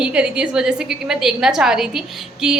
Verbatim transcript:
नहीं करी थी इस वजह से, क्योंकि मैं देखना चाह रही थी कि